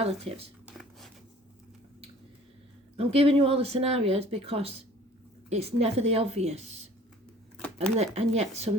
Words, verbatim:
relatives. I'm giving you all the scenarios because it's never the obvious, and the, and yet some